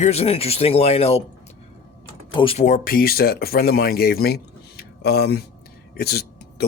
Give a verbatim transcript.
Here's an interesting Lionel post-war piece that a friend of mine gave me. Um, it's a, the